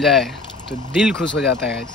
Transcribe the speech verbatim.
जाए तो दिल खुश हो जाता है।